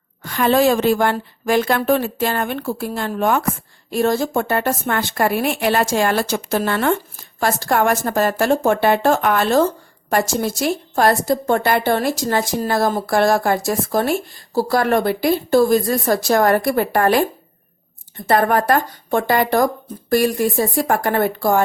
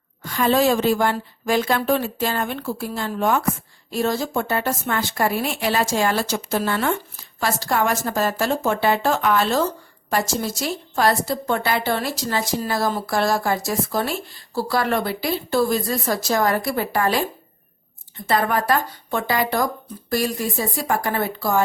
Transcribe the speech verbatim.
Hello everyone, welcome to నిత్య Naveen cooking and vlogs. ఈరోజు potato smash కర్రీని ఎలా చేయాలో చెప్తున్నాను. ఫస్ట్ కావాల్సిన పదార్థాలు పొటాటో, ఆలు, పచ్చిమిర్చి. ఫస్ట్ పొటాటోని చిన్న చిన్నగా ముక్కలుగా కట్ చేసుకొని కుక్కర్లో పెట్టి టూ విజిల్స్ వచ్చే వరకు పెట్టాలి. తర్వాత పొటాటో పీల్ తీసేసి పక్కన పెట్టుకోవాలి.